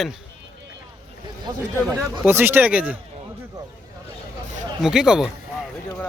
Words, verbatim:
পঁচিশ টাকা কেজি মুখী কব